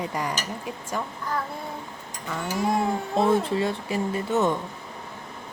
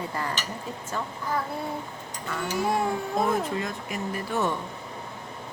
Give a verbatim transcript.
달달하겠죠? 아, 어이 졸려 죽겠는데도